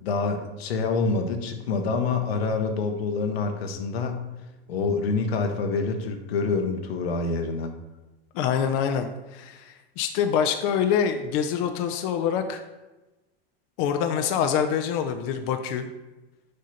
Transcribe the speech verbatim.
Daha şey olmadı, çıkmadı ama ara ara Doblo'ların arkasında o runik alfabeyle Türk görüyorum Tuğra yerine. Aynen aynen. İşte başka öyle gezi rotası olarak oradan mesela Azerbaycan olabilir, Bakü.